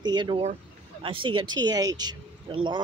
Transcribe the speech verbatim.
Theodore. I see a T H, a long